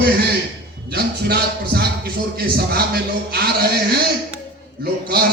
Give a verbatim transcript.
हैं जन सुराज प्रसाद किशोर के सभा में लोग आ रहे हैं, लोग कह